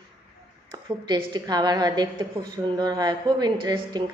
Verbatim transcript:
খুব টেস্টি খাবার হয়, দেখতে খুব সুন্দর হয়, খুব ইন্টারেস্টিং।